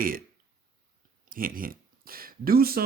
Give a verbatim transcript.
Hint, hint. Do some